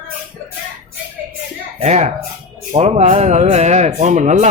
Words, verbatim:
ஏ குழம்பு குழம்பு நல்லா